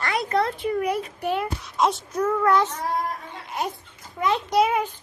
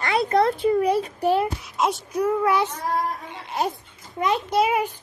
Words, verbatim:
I go to right there, as Drew Russ, as right there.